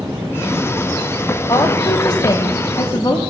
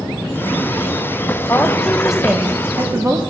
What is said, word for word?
Also in the day, I suppose.